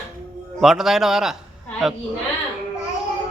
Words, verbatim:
Water తాగినా వారా?